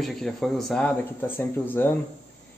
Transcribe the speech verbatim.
que já foi usada, que está sempre usando.